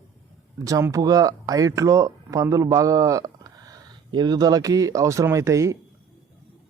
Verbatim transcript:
జంపుగా హైట్లో పందులు బాగా ఎదుగుదలకి అవసరమవుతాయి.